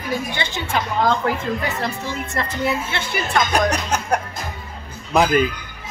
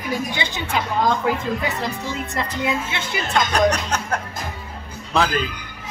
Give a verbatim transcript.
An indigestion tablet halfway through this and I'm still eating after my indigestion tablet. Maddie,